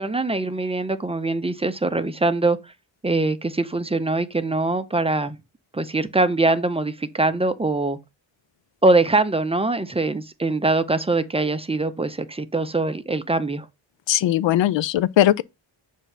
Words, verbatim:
a ir midiendo, como bien dices, o revisando, eh, que sí funcionó y que no para, pues, ir cambiando, modificando o o dejando, ¿no? En se en dado caso de que haya sido, pues, exitoso el el cambio. Sí, bueno, yo solo espero que